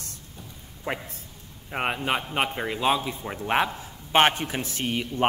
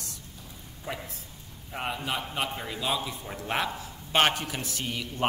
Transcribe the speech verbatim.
quite uh, not, not very long before the lab, but you can see